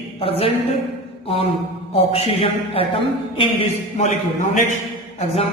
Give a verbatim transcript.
present on oxygen atom in this molecule. Now next example.